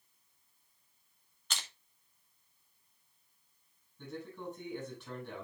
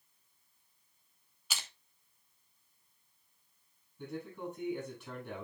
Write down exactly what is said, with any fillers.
The difficulty, as it turned out,